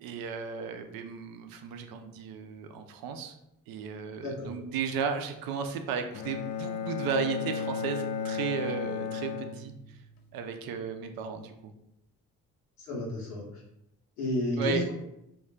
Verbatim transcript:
Et heu, beh, mmh, enfin moi j'ai grandi, heu, en France et heu, D'accord. donc déjà j'ai commencé par écouter beaucoup de variétés françaises très, heu, très petit avec, heu, mes parents du coup. Ça va de soi et quels Ouais. sont